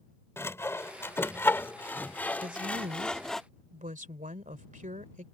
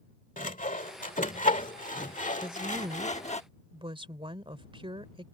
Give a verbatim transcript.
His memory was one of pure ignorance.